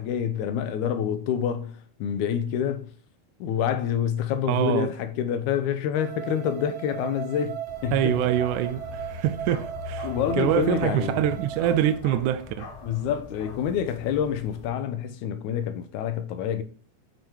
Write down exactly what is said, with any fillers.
جاي اترمى- ضربه بالطوبه من بعيد كده، وقعد يستخبى وفضل اه، يضحك كده. فا- شوف فاكر انت الضحكه كانت عامله ازاي؟ ايوه ايوه ايوه. وبرضه كان واقف الفيلم يضحك، مش يعني عارف، مش قادر يكتم الضحك. بالظبط الكوميديا كانت حلوه، مش مفتعله، ما تحسش ان الكوميديا كانت مفتعله، كانت طبيعيه جدا.